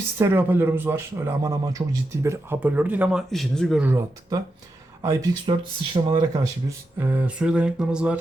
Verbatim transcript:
stereo hoparlörümüz var. Öyle aman aman çok ciddi bir hoparlör değil ama işinizi görür rahatlıkla. I P X dört sıçramalara karşı bir e, suya dayanıklılığımız var.